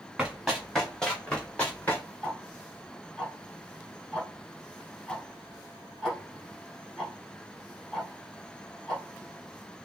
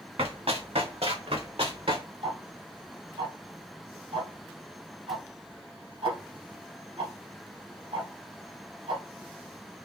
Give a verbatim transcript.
(no speech)